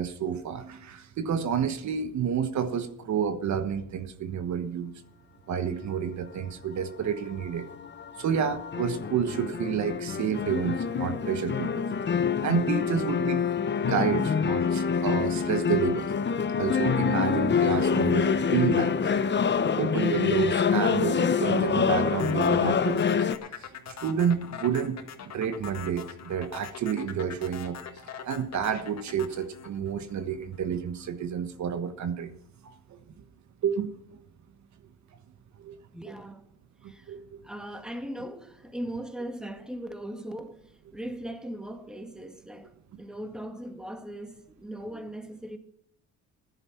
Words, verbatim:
so far. Because honestly, most of us grow up learning things we never used while ignoring the things we desperately needed. So, yeah, our school should feel like safe havens, not pressure cookers. And teachers would be guides, not uh, stress relievers. Also, imagine a classroom with dim lights, open windows, and no engine background music playing. Students wouldn't dread Mondays, they'd actually enjoy showing up, and that would shape such emotionally intelligent citizens for our country. Yeah. Uh, and you know, emotional safety would also reflect in workplaces like no toxic bosses, no unnecessary